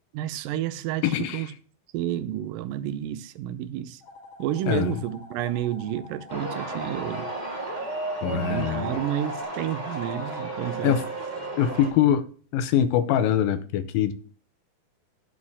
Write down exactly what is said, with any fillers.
Mas aí a cidade fica um sossego, é uma delícia, uma delícia. Hoje mesmo eu É, fui pra praia meio-dia e praticamente só tinha eu. pô, É bem é. raro, mas tem, né? Eu, Acontece. eu fico, assim, comparando, né? Porque aqui